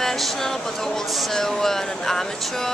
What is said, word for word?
professional, but also uh, an amateur.